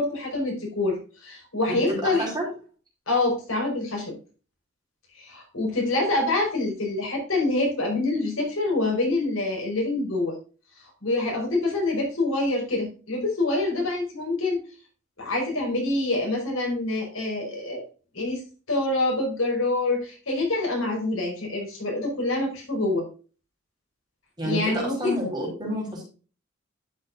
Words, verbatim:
حاجة من الديكور دي بتبقى وهيفضل خشب؟ آه، بتتعمل بالخشب. وبتتلزق بقى في ال في الحتة اللي هي بتبقى بين الreception وما بين ال الliving جوّه، وهيبقى فاضل مثلًا زي باب صغير كده، الباب الصغير ده بقى أنتِ ممكن عايزة تعملي مثلًا آآ، يعني ستارة، باب جرار، هي كده، كده هتبقى معزولة، يعني مش مش هتبقى الأوضة كلّها مكشوفة جوّه. يعني كده يعني أصلًا ممكن هيبقوا أوضتين منفصلين.